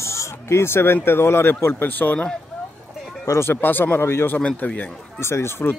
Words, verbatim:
quince, veinte dólares por persona, pero se pasa maravillosamente bien y se disfruta.